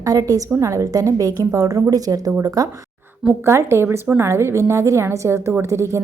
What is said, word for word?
അര ടീസ്പൂൺ അളവിൽ തന്നെ ബേക്കിംഗ് പൗഡറും കൂടി ചേർത്ത് കൊടുക്കാം. മുക്കാൽ ടേബിൾ സ്പൂൺ അളവിൽ വിനാഗിരിയാണ് ചേർത്ത് കൊടുത്തിരിക്കുന്നത്.